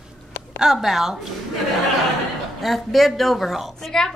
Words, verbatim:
About. That's bibbed overalls.